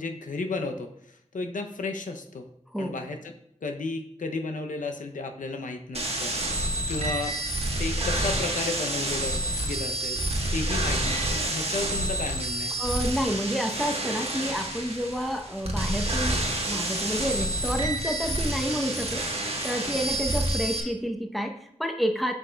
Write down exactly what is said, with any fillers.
जे घरी बनवतो, तो एकदम फ्रेश असतो. हो. पण बाहेरचं कधी, कधी बनवलेलं असेल ते आपल्याला माहीत नसतं किंवा ते कशा प्रकारे बनवलेलं गेलं असेल, तेही माहीत नसतं. ह्याच्यावर तुमचं काय म्हणणं आहे? अ, नाही म्हणजे असं असतं ना, की आपण जेव्हा अ, बाहेरून मागवतो म्हणजे रेस्टॉरंटचं तर ती नाही म्हणू शकत. तर ती आहे ना त्यांचं फ्रेश येतील की काय, पण एखाद